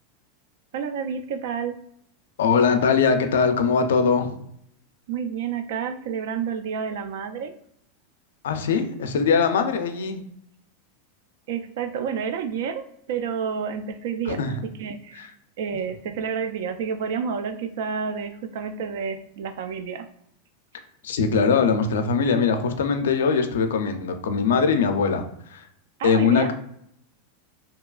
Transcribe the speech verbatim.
Hola David, ¿qué tal? Hola Natalia, ¿qué tal? ¿Cómo va todo? Muy bien, acá celebrando el Día de la Madre. ¿Ah, sí? ¿Es el Día de la Madre allí? Exacto, bueno, era ayer, pero empezó hoy día, así que eh, se celebra hoy día, así que podríamos hablar quizá de justamente de la familia. Sí, claro, hablamos de la familia. Mira, justamente yo hoy estuve comiendo con mi madre y mi abuela. Ah, en hoy una... día.